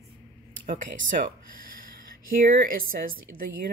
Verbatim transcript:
Okay, so here it says the